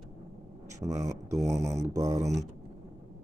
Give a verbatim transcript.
Trim out the one on the bottom.